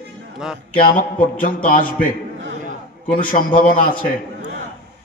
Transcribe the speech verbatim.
কিয়ামত পর্যন্ত আসবে? কোন সম্ভাবনা আছে?